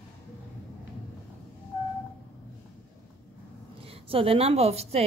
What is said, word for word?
So the number of steps